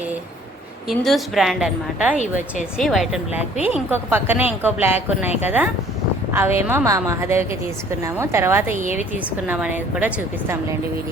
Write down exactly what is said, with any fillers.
Hindus brand అనమాట. ఇవి వచ్చేసి వైట్ అండ్ బ్లాక్వి. ఇంకొక పక్కనే ఇంకో బ్లాక్ ఉన్నాయి కదా, అవేమో మా మహాదేవికి తీసుకున్నాము. తర్వాత ఏవి తీసుకున్నాం అనేది కూడా చూపిస్తాంలేండి వీడియో.